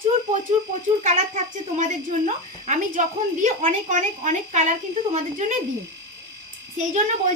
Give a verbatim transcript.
প্রচুর প্রচুর প্রচুর কালার থাকছে তোমাদের জন্য। আমি যখন দিই অনেক অনেক অনেক কালার কিন্তু তোমাদের জন্য দিই, সেই জন্য